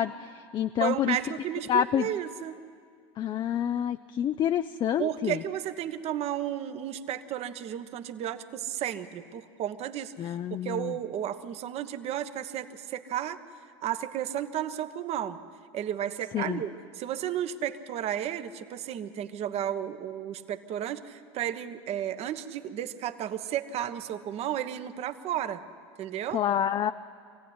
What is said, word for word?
Foi Então, o por isso que médico tem que me que dar explicou pedi isso. Ah, que Por que que interessante. você tem que tomar um um expectorante junto com antibiótico sempre? Por conta disso, porque Ah. o o a função do antibiótico é se secar a secreção que tá no seu pulmão, ele vai secar Sim. ali. Se você não expectorar ele, tipo assim, tem que jogar o o expectorante pra ele, eh, antes de desse catarro secar no seu pulmão, ele indo pra fora, entendeu? Cla